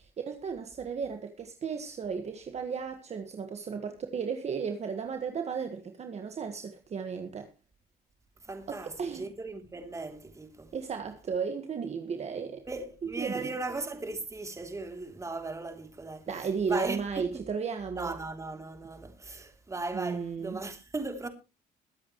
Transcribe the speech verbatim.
In realtà è una storia vera perché spesso i pesci pagliaccio, insomma, possono partorire figli e fare da madre e da padre perché cambiano sesso effettivamente. Ok, Fantastico, genitori indipendenti, tipo. esatto, è incredibble, è Mi mi viene da dire incredibile. una cosa tristisce, cioè- no, vabbè, non la dico, dai. Dai, dillo, Vai. ormai ci No, troviamo. no, no, no, no, no. Vai, vai, Mm. domanda.